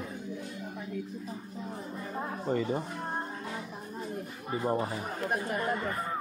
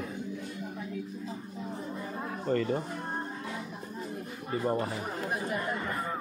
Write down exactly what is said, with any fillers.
Oh itu di bawahnya.